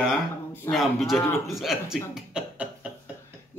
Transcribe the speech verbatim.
nyambi jadi dosa juga.